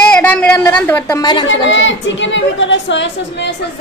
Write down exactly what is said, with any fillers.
এটা মিরান মিরান তো পারতাম মাইরান চিকেনের ভিতরে সয়া সস মেয়োনেজ